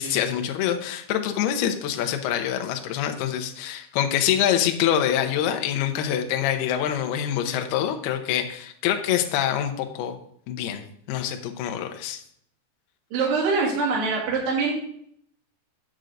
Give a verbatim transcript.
sí hace mucho ruido. Pero pues como dices, pues lo hace para ayudar a más personas. Entonces, con que siga el ciclo de ayuda y nunca se detenga y diga, bueno, me voy a embolsar todo, creo que, creo que está un poco bien. No sé tú cómo lo ves. Lo veo de la misma manera, pero también